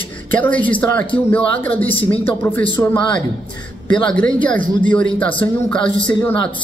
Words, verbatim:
Quero registrar aqui o meu agradecimento ao professor Mário pela grande ajuda e orientação em um caso de celionato.